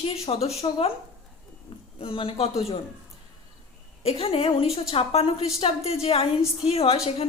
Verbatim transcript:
সদস্যগণ মানে কতজন। এখানে উনিশশো ছাপ্পান্ন খ্রিস্টাব্দে যে আইন স্থির হয় সেখানে